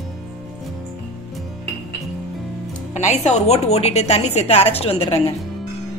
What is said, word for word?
நைஸா ஒரு ஓட்டு ஓட்டிட்டு தண்ணி சேர்த்து அரைச்சிட்டு வந்துடுறேங்க.